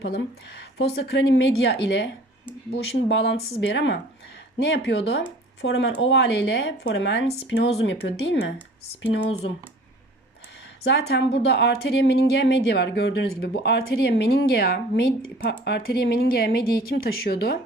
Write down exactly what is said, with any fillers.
yapalım. Fossa crani media ile, bu şimdi bağlantısız bir yer ama ne yapıyordu? Foramen ovale ile foramen spinosum yapıyor değil mi? Spinosum. Zaten burada arteria meningea media var gördüğünüz gibi. Bu arteria meningea, med, arteria meningea media'yı kim taşıyordu?